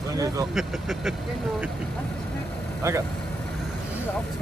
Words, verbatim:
Genau. Danke.